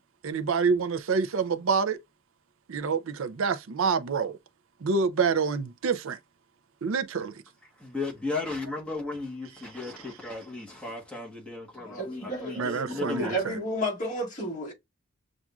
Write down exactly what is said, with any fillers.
Anybody want to say something about it? You know, because that's my bro. Good, bad, or indifferent. Literally. Beato, you remember when you used to get kicked out at least five times a day on Clubhouse? Man, that's funny. Every room I go into,